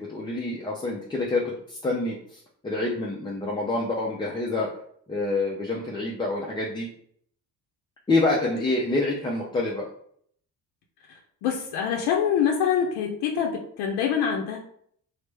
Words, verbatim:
بتقولي لي أصلًا أنتِ كده، كده كنتِ بتستني العيد من من رمضان بقى ومجهّزة آآ بيجامة العيد بقى والحاجات دي، إيه بقى كان إيه، ليه العيد كان مختلف بقى؟ بُص، علشان مثلًا كانت تيتة بت كان دايمًا عندها